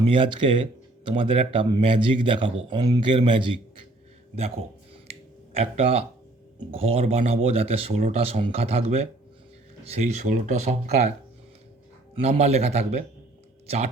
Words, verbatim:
আমি আজকে তোমাদের একটা ম্যাজিক দেখাবো, অঙ্কের ম্যাজিক। দেখো, একটা ঘর বানাবো যাতে ষোলোটা সংখ্যা থাকবে, সেই ষোলোটা সংখ্যায় নাম্বার লেখা থাকবে, চার